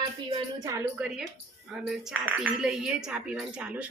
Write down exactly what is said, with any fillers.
પીવાનું ચાલુ કરીએ અને ચા પી લઈએ. ચા પીવાનું ચાલુ